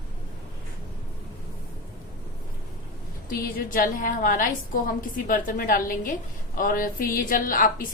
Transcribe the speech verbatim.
तो ये जो जल है हमारा, इसको हम किसी बर्तन में डाल लेंगे और फिर ये जल आप इसे